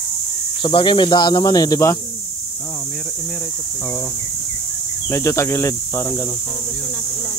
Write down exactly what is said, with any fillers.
Sabagay may daan naman eh, di ba? Oo, oh, may, may rito po. Oo. Medyo tagilid, parang gano'n.